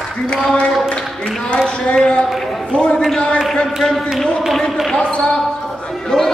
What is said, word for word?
Finale in Aisha, full di Nai, fem fem minuti,